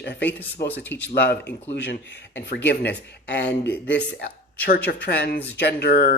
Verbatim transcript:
Faith is supposed to teach love, inclusion, and forgiveness. And this Church of Transgender